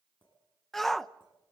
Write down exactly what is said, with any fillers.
Ah!